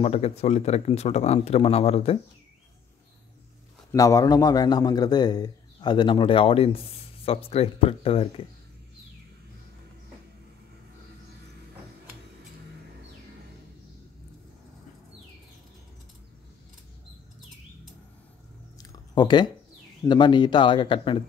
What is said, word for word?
மட்டும் சொல்லி திறக்குன்னு சொல்லிட்டு தான் திரும்ப நான் வர்றது. நான் வரணுமா வேண்டாமாங்கிறது அது நம்மளுடைய ஆடியன்ஸ் சப்ஸ்கிரைபர்கிட்ட தான் இருக்குது. ஓகே, இந்த மாதிரி நீட்டாக அழகாக கட் பண்ணி